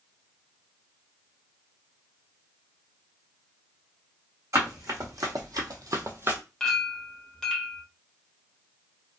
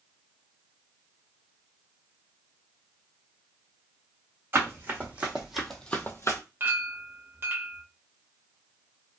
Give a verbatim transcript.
(no speech)